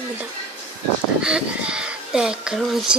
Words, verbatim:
Ecco, non si